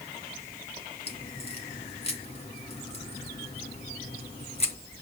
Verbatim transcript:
(no speech)